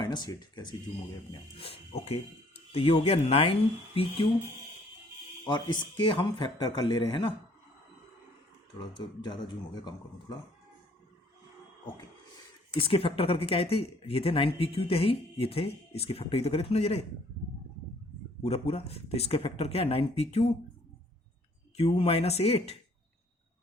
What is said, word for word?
है ना सीट, कैसे जूम हो गया अपने आप। ओके, तो ये हो गया नाइन पी क्यू और इसके हम फैक्टर कर ले रहे हैं ना, थोड़ा तो ज़्यादा जूम हो गया, कम करूँ थोड़ा। ओके, इसके फैक्टर करके क्या आए थे, ये थे नाइन पी क्यू थे ही, ये थे इसके फैक्टर ही तो करे थे ना ये रहे पूरा पूरा। तो इसके फैक्टर क्या है, nine P Q Q minus eight